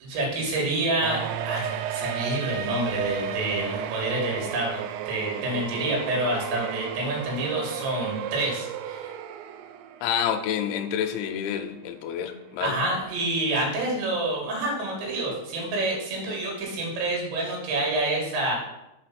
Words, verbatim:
Cioè, chi sería? Ah, se me ha ido el nombre de, de los poderes del Estado. Te, te mentiría, pero hasta donde tengo entendido son tres. Ah, ok, en, en tres se divide el, el poder, vale. Ajá, y antes lo, ajá, como te digo, siempre, siento yo que siempre es bueno que haya esa